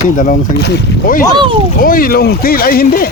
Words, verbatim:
Dalawang sagisi. Oy! Wow! Oy, long tail. Ay, hindi.